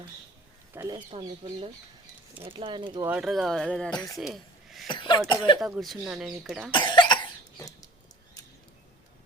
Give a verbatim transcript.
తలేస్తుంది full. ఎట్లా నీకు water కావాలి కదా అనేసి వాటర్ పెడతా కూర్చున్నాను నేను ఇక్కడ.